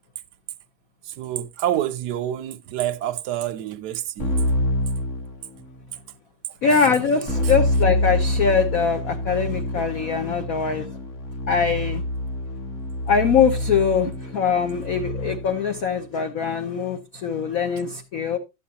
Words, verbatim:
So, how was your own life after university? Yeah, just just like I shared uh, academically and otherwise, I I moved to um, a, a computer science background, moved to learning skill.